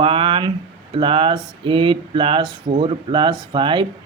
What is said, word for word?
one plus eight plus four plus five